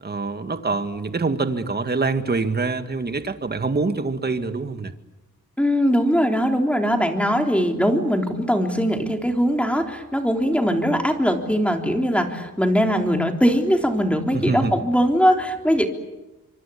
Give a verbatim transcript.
Ờ, nó còn những cái thông tin này còn có thể lan truyền ra theo những cái cách mà bạn hông muốn trong công ty nữa, đúng hông nè? Ừm, đúng rồi đó, đúng rồi đó. Bạn nói thì đúng, mình cũng từng suy nghĩ theo cái hướng đó. Nó cũng khiến cho mình rất là áp lực khi mà, kiểu như là, mình đang là người nổi tiếng cái xong mình được mấy chị đó phỏng vấn á, mấy chị